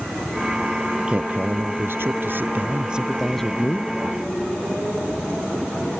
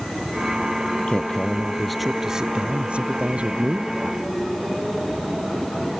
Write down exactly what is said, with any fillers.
Can't call him off his trip to sit down and sympathize with me.